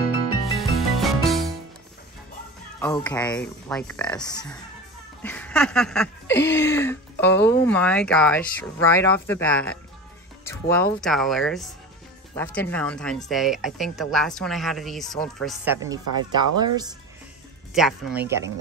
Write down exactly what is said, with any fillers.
Okay, like this. Oh my gosh, right off the bat, twelve dollars left in Valentine's Day. I think the last one I had of these sold for seventy-five dollars. Definitely getting